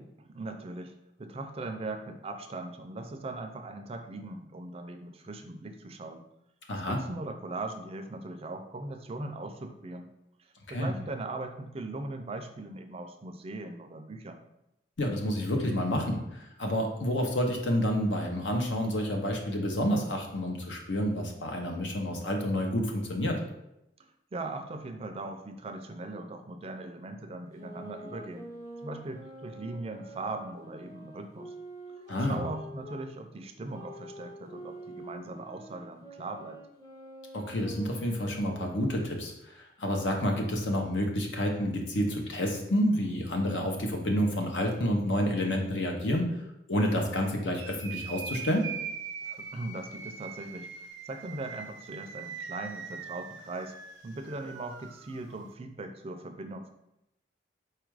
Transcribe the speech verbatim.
Natürlich. Betrachte dein Werk mit Abstand und lass es dann einfach einen Tag liegen, um dann eben mit frischem Blick zu schauen. Aha, Skizzen oder Collagen, die helfen natürlich auch, Kombinationen auszuprobieren. okay. Vergleiche deine Arbeit mit gelungenen Beispielen eben aus Museen oder Büchern. Ja, das muss ich wirklich mal machen. Aber worauf sollte ich denn dann beim Anschauen solcher Beispiele besonders achten, um zu spüren, was bei einer Mischung aus alt und neu gut funktioniert? Ja, achte auf jeden Fall darauf, wie traditionelle und auch moderne Elemente dann ineinander übergehen. Zum Beispiel durch Linien, Farben oder eben Rhythmus. Schau Ah, auch natürlich, ob die Stimmung auch verstärkt wird und ob die gemeinsame Aussage dann klar bleibt. okay, das sind auf jeden Fall schon mal ein paar gute Tipps. Aber sag mal, gibt es dann auch Möglichkeiten, gezielt zu testen, wie andere auf die Verbindung von alten und neuen Elementen reagieren, ohne das Ganze gleich öffentlich auszustellen? Das gibt es tatsächlich. Zeig dem Werk einfach zuerst einen kleinen, vertrauten Kreis und bitte dann eben auch gezielt um Feedback zur Verbindung